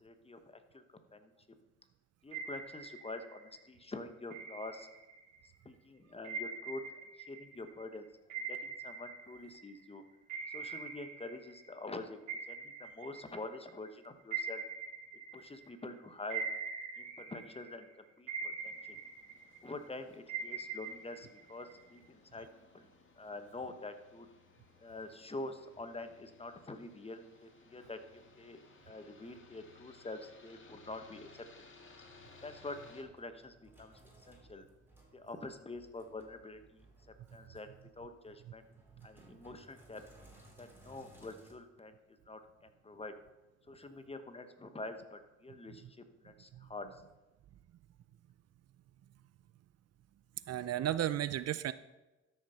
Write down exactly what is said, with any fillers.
sincerity of actual companionship. Real connections requires honesty, showing your flaws, speaking uh, your truth, and sharing your burdens, and letting someone truly sees you. Social media encourages the opposite, presenting the most polished version of yourself. It pushes people to hide imperfections and compete for attention. Over time, it creates loneliness because deep inside, people uh, know that truth uh, shows online is not fully real. They fear that if they uh, reveal their true selves, they would not be accepted. That's what real connections becomes essential. They offer space for vulnerability, acceptance, and without judgment and emotional depth that no virtual friend is not can provide. Social media connects profiles, but real relationship connects hearts. And another major difference